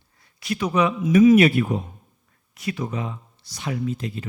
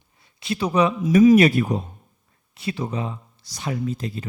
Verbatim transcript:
기도가 능력이고 기도가 삶이 되기를